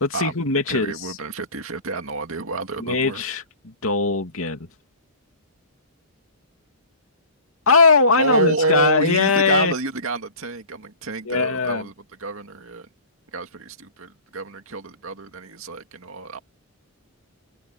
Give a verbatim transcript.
Let's see um, who Mitch is. It would have been fifty fifty. I have no idea who either of them Mitch were. Dolgan. Oh, I know oh, this guy. Oh, he's yeah, the guy, yeah. He's the guy on the tank. On the tank yeah. that, that was with the governor. Yeah, the guy was pretty stupid. The governor killed his brother. Then he's like, you know,